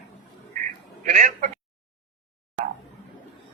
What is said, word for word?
Tres